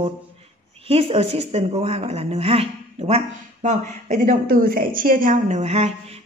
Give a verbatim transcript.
His assistant câu hai gọi là N hai, đúng không ạ? Vâng, vậy thì động từ sẽ chia theo N hai.